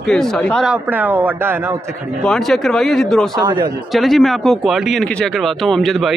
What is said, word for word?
सारी सारा अपना अड्डा है ना, उत्थे खड़ी पॉइंट चेक करवाइए जी दुरुस्त। चले जी मैं आपको क्वालिटी इनकी चेक करवाता हूँ अमजद भाई।